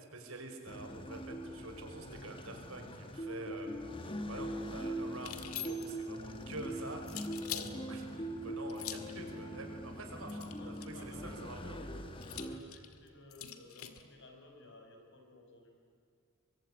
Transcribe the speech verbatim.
Spécialiste, hein, on répète sur une chanson, c'était quand même Daft Punk qui me fait euh, voilà, on a le rap, c'est vraiment que ça. Pendant quatre minutes, mais après ça marche, hein. Daft Punk c'est les seuls, ça marche bien.